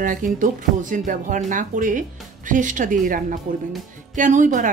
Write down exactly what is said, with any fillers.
আপনারা কিন্তু ফ্রোজেন ব্যবহার না করে ফ্রেশটা দিয়ে রান্না করবেন। কেনই বা